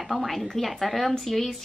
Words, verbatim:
เป้าหมายหนึ่งคืออยากจะเริ่มซีรีส์